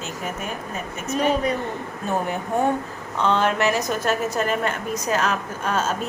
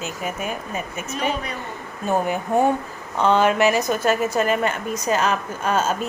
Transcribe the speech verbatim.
देख रहे थे नेटफ्लिक्स पे, नो वे होम। और मैंने सोचा कि चले मैं अभी से आप आ, अभी